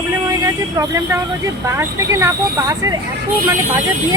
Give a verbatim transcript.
Problem হয়ে গেছে। প্রবলেমটা হলো যে বাস থেকে নামবো, বাসের এত মানে বাজার দিয়ে